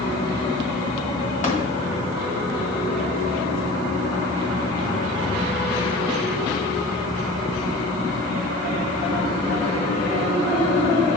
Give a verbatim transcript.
(no speech)